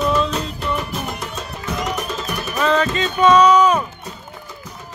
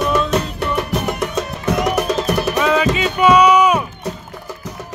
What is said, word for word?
¡Equipo!